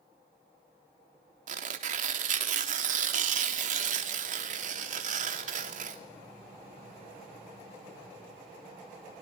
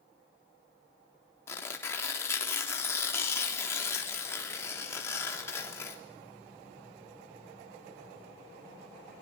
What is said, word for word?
(no speech)